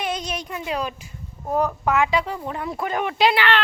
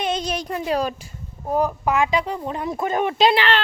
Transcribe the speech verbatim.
এই এইখান দিয়ে ওঠ, ও পাটাকে মোড়াম করে ওঠে না।